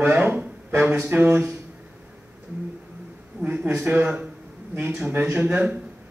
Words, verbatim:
well, but we still we, we still need to mention them.